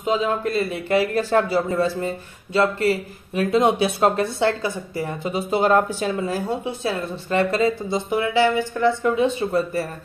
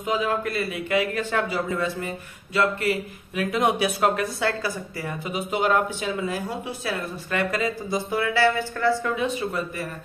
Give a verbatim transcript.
दोस्तों आज हम आपके लिए लेके आएंगे कैसे आप जो अपने डिवाइस में जो आपकी रिंगटोन होती है उसको आप कैसे सेट कर सकते हैं। तो दोस्तों अगर आप इस चैनल पर नए हो तो इस चैनल को सब्सक्राइब करें। तो दोस्तों टाइम वेस्ट कर वीडियो शुरू करते हैं।